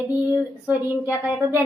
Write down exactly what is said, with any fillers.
di Sodi Kaya itu